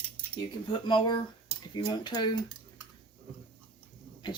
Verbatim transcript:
You can put more if you want to. It's